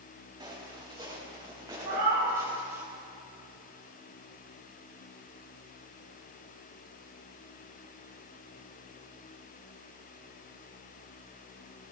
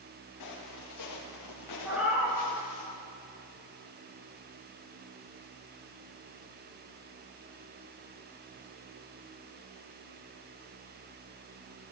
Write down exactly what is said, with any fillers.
(no speech)